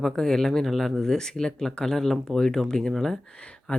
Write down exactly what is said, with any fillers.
பக்கம் எல்லாமே நல்லா இருந்தது. சில க கலர்லாம் போயிடும் அப்படிங்கிறனால